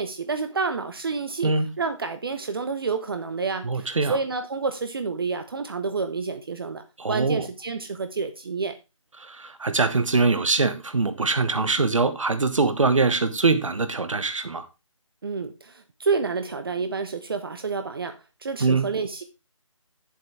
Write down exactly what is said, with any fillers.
练习，但是大脑适应性嗯。让改变始终都是有可能的呀。哦，这样。所以呢，通过持续努力呀，通常都会有明显提升的，关键是哦。坚持和积累经验。啊，家庭资源有限，父母不擅长社交，孩子自我锻炼时最难的挑战是什么？嗯，最难的挑战一般是缺乏社交榜样、支持和嗯。练习。